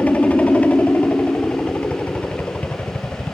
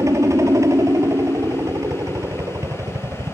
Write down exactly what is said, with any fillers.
(no speech)